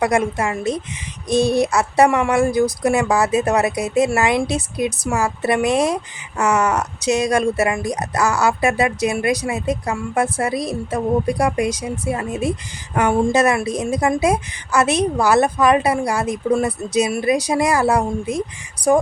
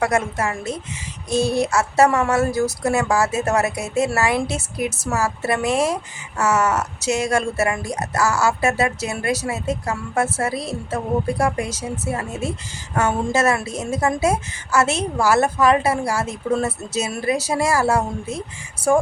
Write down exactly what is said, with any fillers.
చెప్పగలుగుతా అండి. ఈ అత్తమామలను చూసుకునే బాధ్యత వరకైతే నైంటీస్ కిడ్స్ మాత్రమే చేయగలుగుతారండి. ఆఫ్టర్ దట్ జనరేషన్ అయితే కంపల్సరీ ఇంత ఓపిక పేషెన్సీ అనేది ఉండదండి. ఎందుకంటే అది వాళ్ళ ఫాల్ట్ అని కాదు, ఇప్పుడున్న జనరేషనే అలా ఉంది. సో